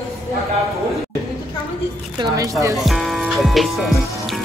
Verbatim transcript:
Pelo amor de Deus.